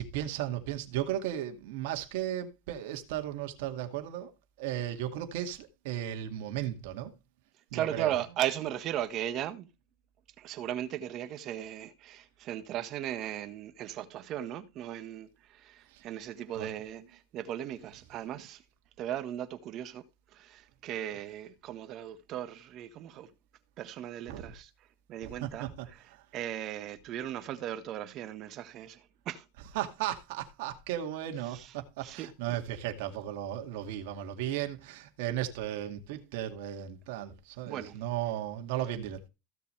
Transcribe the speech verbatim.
Y piensa o no piensa. Yo creo que más que pe- estar o no estar de acuerdo, eh, yo creo que es el momento, ¿no? Yo Claro, creo. claro, a eso me refiero, a que ella seguramente querría que se centrasen en, en su actuación, ¿no? No en, en ese tipo Correcto. de, de polémicas. Además, te voy a dar un dato curioso que como traductor y como persona de letras me di cuenta, eh, tuvieron una falta de ortografía en el mensaje ese. ¡Qué bueno! Sí. No me fijé, tampoco lo, lo vi. Vamos, lo vi en, en esto, en Twitter, en tal, ¿sabes? Bueno, No, no lo vi en directo.